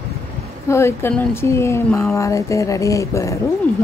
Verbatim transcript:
So ఇక్కడ నుంచి మా వారైతే రెడీ అయిపోయారు.